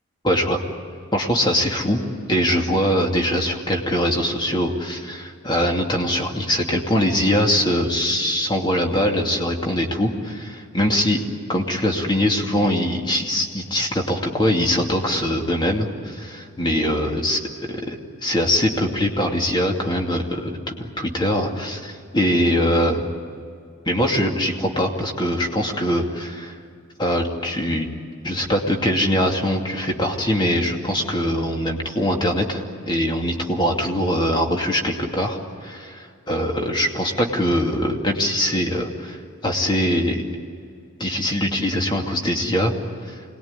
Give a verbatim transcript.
Ouais, je vois. Franchement, c'est assez fou. Et je vois déjà sur quelques réseaux sociaux, euh, notamment sur X, à quel point les I A se, s'envoient la balle, se répondent et tout. Même si, comme tu l'as souligné, souvent ils, ils- ils disent n'importe quoi, ils s'intoxent euh, eux-mêmes. Mais euh, c'est euh, c'est assez peuplé par les I A quand même, euh, t- Twitter. Et euh, mais moi, je j'y crois pas parce que je pense que euh, tu, je sais pas de quelle génération tu fais partie, mais je pense que on aime trop Internet et on y trouvera toujours euh, un refuge quelque part. Euh, je pense pas que, même si c'est euh, assez difficile d'utilisation à cause des I A,